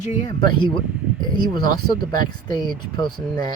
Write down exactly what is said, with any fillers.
G M. But he w he was also the backstage person that